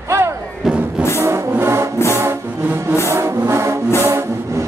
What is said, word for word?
Hey!